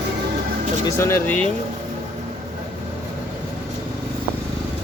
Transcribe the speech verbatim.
পিছনের রিং